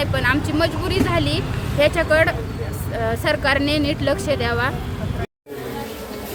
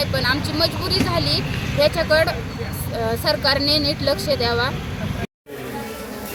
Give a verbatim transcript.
पण आमची मजबुरी झाली, ह्याच्याकडं सरकारने नीट लक्ष द्यावा.